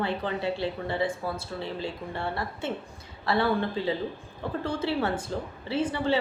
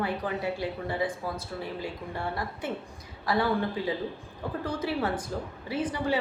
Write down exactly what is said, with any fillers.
eye contact లేకుండా, response to name లేకుండా, nothing అలా ఉన్న పిల్లలు ఒక టూ త్రీ మంత్స్లో రీజనబుల్